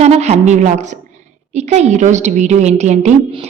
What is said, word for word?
Channel Hanvi vlogs. ఇక ఈరోజు video ఏంటి అంటే